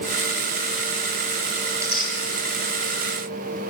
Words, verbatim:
(no speech)